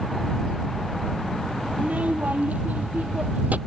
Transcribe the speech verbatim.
And then one, two, three, four.